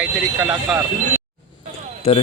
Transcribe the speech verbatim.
काहीतरी कलाकार. तर